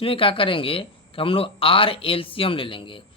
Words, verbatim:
इसमें क्या करेंगे कि हम लोग आर एल सी एम ले लेंगे।